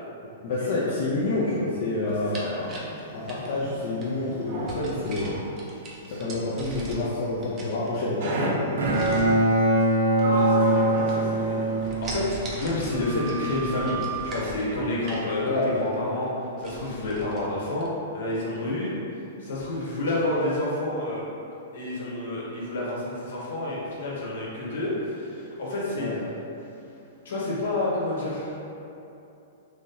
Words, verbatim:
Bah, c'est ça et puis c'est une union, tu vois? C'est, heu, un un partage, c'est une union entre deux personnes, c'est ça permet encore plus de se rapprocher de se rapprocher avec la personne. En fait, même si le fait de créer une famille, tu vois, c'est comme l'exemple de tes grands-parents, ça se trouve, ils voulaient pas avoir d'enfants, là, ils en ont eu. Ça se trouve, ils voulaient avoir des enfants, heu, et ils ont, heu, ils voulaient avoir cinq enfants et au final, ils en ont eu que deux. En fait, c'est Ouais. tu vois, c'est pas comment dire?